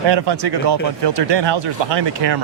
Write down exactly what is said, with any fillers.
Adam Fonseca Golf Unfiltered. Dan Hauser is behind the camera.